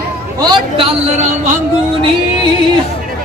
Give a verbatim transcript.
ओ dollar वांगू नी